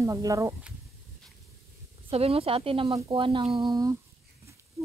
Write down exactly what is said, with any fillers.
maglaro. Sabihin mo si ate na magkuha ng